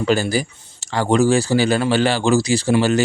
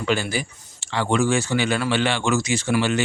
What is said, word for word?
పడింది. ఆ గొడుగు వేసుకుని వెళ్ళాను. మళ్ళీ ఆ గొడుగు తీసుకుని మళ్ళీ